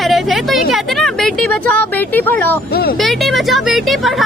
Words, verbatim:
कह रहे थे तो ये कहते ना बेटी बचाओ बेटी पढ़ाओ, बेटी बचाओ बेटी पढ़ाओ।